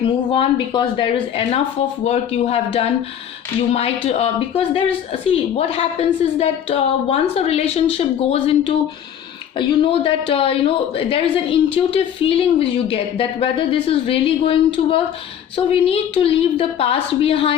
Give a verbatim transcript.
move on because there is enough of work you have done. You might uh, because there is, see, what happens is that uh, once a relationship goes into, you know that uh, you know there is an intuitive feeling which you get that whether this is really going to work. So we need to leave the past behind.